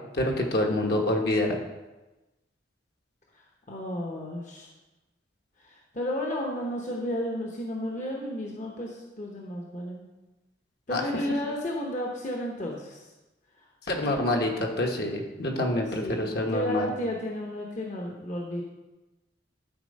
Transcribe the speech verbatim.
pero que todo el mundo olvidará. Ay. Pero bueno, uno no se olvida de uno. Si no me olvido de mí mismo, pues los demás, bueno. Preferiría la segunda opción entonces. Ser normalita, pues sí, yo también prefiero Sí, ser ¿qué normal. garantía tiene uno que no lo olvide?